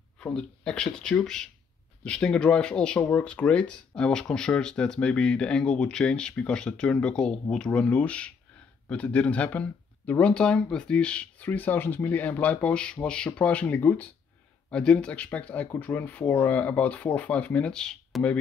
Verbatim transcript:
from the exit tubes. The stinger drives also worked great. I was concerned that maybe the angle would change because the turnbuckle would run loose, but it didn't happen. The runtime with these three thousand milliamp LiPos was surprisingly good. I didn't expect I could run for uh, about four or five minutes, maybe